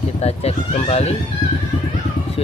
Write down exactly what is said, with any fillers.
Kita cek kembali.